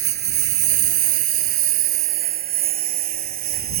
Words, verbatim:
(no speech)